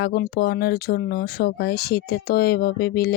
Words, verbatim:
আগুন পোহানোর জন্য সবাই শীতে তো এভাবে বিলে